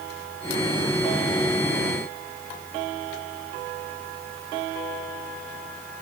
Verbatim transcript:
(no speech)